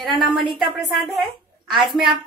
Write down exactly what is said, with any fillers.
मेरा नाम अनीता प्रसाद है। आज मैं आपको